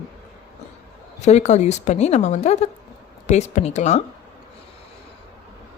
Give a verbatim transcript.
Fevicol use பண்ணி நம்ம வந்து அதை பேஸ்ட் பண்ணிக்கலாம்.